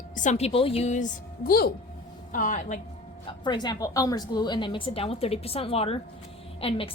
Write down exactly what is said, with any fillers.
Some people use glue, uh, like for example Elmer's glue, and they mix it down with thirty percent water and mix